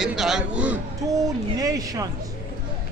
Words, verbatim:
Two nations.